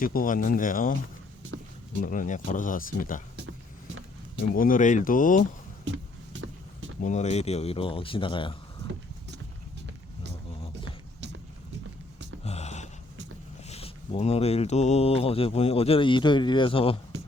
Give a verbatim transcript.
지고 왔는데요. 오늘은 그냥 걸어서 왔습니다. 모노레일도 모노레일이 여기로 지나가요. 어, 아, 모노레일도 어제 보니 어제 일요일이라서